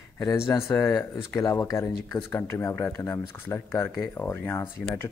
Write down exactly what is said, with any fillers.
residence है, इसके अलावा क्या रेंज किस कंट्री में आप रहते हैं हम इसको सेलेक्ट करके और यहाँ से यूनाइटेड